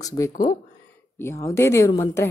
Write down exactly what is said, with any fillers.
ಬೇಕು. ಯಾವುದೇ ದೇವ್ರ ಮಂತ್ರ